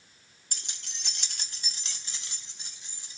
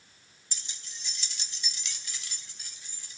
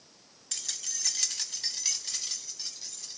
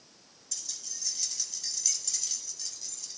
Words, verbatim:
(no speech)